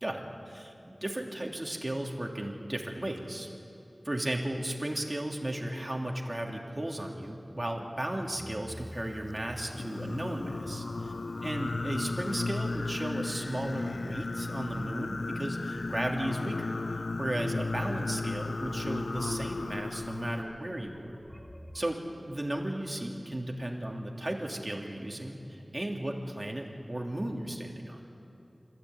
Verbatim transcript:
Got it. Different types of scales work in different ways. For example, spring scales measure how much gravity pulls on you, while balance scales compare your mass to a known mass. And a spring scale would show a smaller weight on the moon because gravity is weaker, whereas a balance scale would show the same mass no matter where you are. So the number you see can depend on the type of scale you're using and what planet or moon you're standing on.